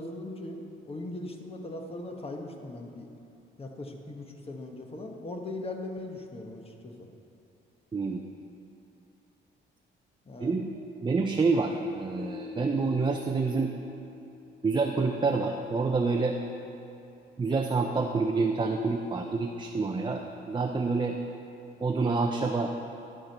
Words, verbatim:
Yazılımcı, oyun geliştirme taraflarına kaymıştım ben bir, yaklaşık bir buçuk sene önce falan. Orada ilerlemeyi düşünüyorum açıkçası. Hmm. Yani. Benim şey var, ben bu üniversitede bizim güzel kulüpler var. Orada böyle Güzel Sanatlar Kulübü diye bir tane kulüp vardı. Gitmiştim oraya. Zaten böyle oduna, ahşaba